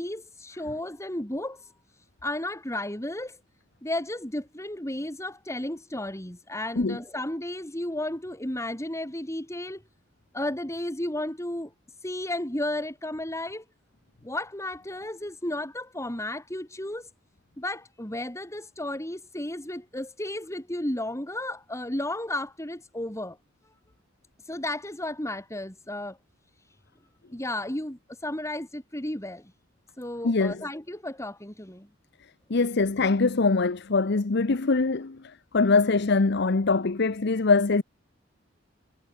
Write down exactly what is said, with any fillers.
these shows and books are not rivals. They are just different ways of telling stories. And uh, some days you want to imagine every detail, other days you want to see and hear it come alive. What matters is not the format you choose, but whether the story stays with uh, stays with you longer, uh, long after it's over. So that is what matters. Uh, yeah, you've summarized it pretty well. So uh, Yes. thank you for talking to me. Yes, yes. Thank you so much for this beautiful conversation on topic web series versus